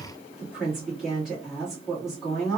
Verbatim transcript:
The prince began to ask what was going